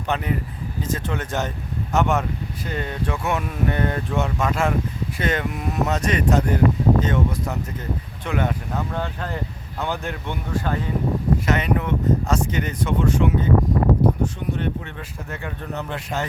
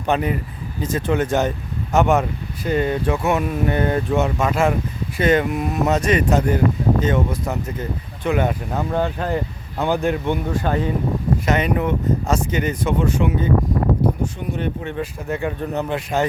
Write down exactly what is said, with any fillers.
পানির নিচে চলে যায়। আবার সে যখন জোয়ার ভাটার সে মাঝে তাদের এই অবস্থান থেকে চলে আসেন। আমরা আমাদের বন্ধু শাহিন শাহিনও আজকের এই সফর সঙ্গী। অত্যন্ত সুন্দর এই পরিবেশটা দেখার জন্য আমরা শাহিন